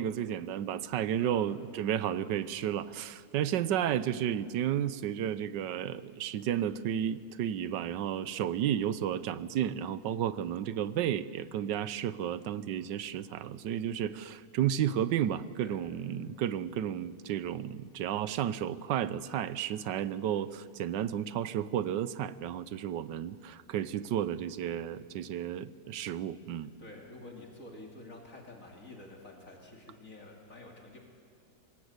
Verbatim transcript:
那个最简单，把菜跟肉准备好就可以吃了。但是现在就是已经随着这个时间的推推移吧，然后手艺有所长进，然后包括可能这个胃也更加适合当地的一些食材了，所以就是中西合并吧，各种各种各种这种只要上手快的菜，食材能够简单从超市获得的菜，然后就是我们可以去做的这些这些食物，嗯。对，如果你做了一顿让太太满意的饭菜，其实你也蛮有成就。